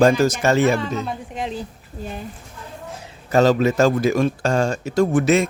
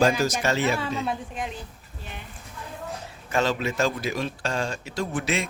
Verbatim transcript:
Bantu sekali ya, Bude. Oh, membantu sekali. Iya. Kalau boleh tahu, Bude, uh, itu Bude